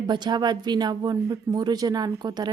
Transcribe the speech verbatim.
ಬಚಾವಾದ್ವಿ ನಾವು ಅಂದ್ಬಿಟ್ಟು ಮೂರು ಜನ ಅನ್ಕೋತಾರೆ.